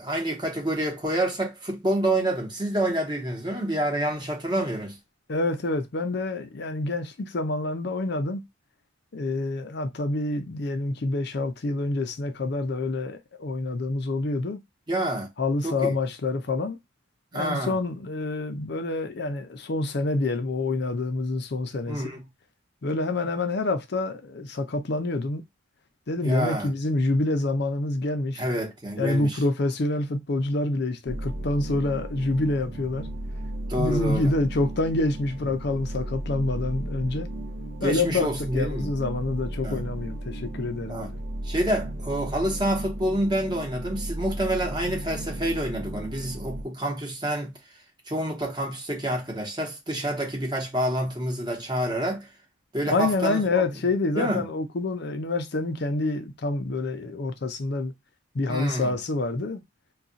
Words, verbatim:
aynı kategoriye koyarsak futbolda oynadım. Siz de oynadıydınız değil mi? Bir ara yanlış hatırlamıyoruz. Evet evet ben de yani gençlik zamanlarında oynadım. Ee, hatta bir diyelim ki beş altı yıl öncesine kadar da öyle oynadığımız oluyordu. Ya Halı çok saha iyi. maçları falan. En Ha. son e, böyle yani son sene diyelim o oynadığımızın son Hı. senesi. Böyle hemen hemen her hafta e, sakatlanıyordum. Dedim demek ki Ya bizim jübile zamanımız gelmiş. evet yani Yani bu gelmiş. profesyonel futbolcular bile işte kırktan sonra jübile yapıyorlar. Doğru Bizimki doğru. de çoktan geçmiş bırakalım sakatlanmadan önce. Öyle Geçmiş olsun bıraktık ya uzun diyelim. zamandır da çok Evet. oynamıyor. Teşekkür ederim. Tamam. Şeyde o halı saha futbolunu ben de oynadım. Siz muhtemelen aynı felsefeyle oynadık onu. Biz o, o kampüsten çoğunlukla kampüsteki arkadaşlar dışarıdaki birkaç bağlantımızı da çağırarak böyle Aynen haftanın aynen evet son şeydi değil zaten mi? okulun e, üniversitenin kendi tam böyle ortasında bir halı Hmm. sahası vardı.